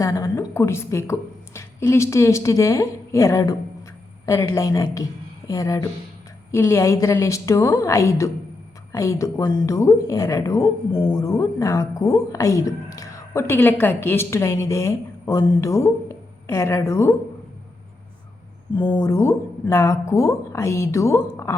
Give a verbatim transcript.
ದಾನವನ್ನು ಕೂಡಿಸಬೇಕು. ಇಲ್ಲಿ ಇಷ್ಟು ಎಷ್ಟಿದೆ? ಎರಡು ಎರಡು ಲೈನ್ ಹಾಕಿ ಎರಡು. ಇಲ್ಲಿ ಐದರಲ್ಲಿ ಎಷ್ಟು? ಐದು ಐದು ಒಂದು ಎರಡು ಮೂರು ನಾಲ್ಕು ಐದು. ಒಟ್ಟಿಗೆ ಲೆಕ್ಕ ಹಾಕಿ ಎಷ್ಟು ಲೈನ್ ಇದೆ? ಒಂದು ಎರಡು ಮೂರು ನಾಲ್ಕು ಐದು